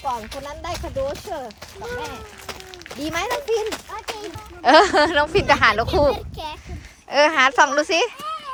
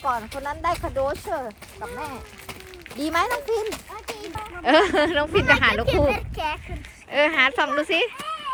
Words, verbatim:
ก่อนคนนั้นได้คาโดเชอร์กับแม่ดีไหมน้องฟินเออน้องฟินจะหานกคู่เออหาส่องดูสิ